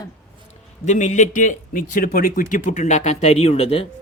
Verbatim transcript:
ഇത് millet mixed പൊടി കുറ്റിപ്പുട്ടുണ്ടാക്കാൻ തരിയുള്ളത്.